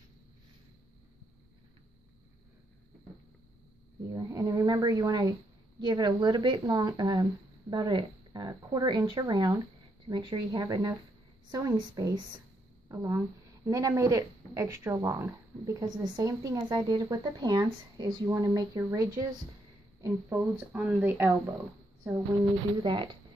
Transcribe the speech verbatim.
You, and remember, you want to give it a little bit long, um, about a, a quarter inch around to make sure you have enough sewing space along. And then I made it extra long because the same thing as I did with the pants is you want to make your ridges and folds on the elbow. So when you do that,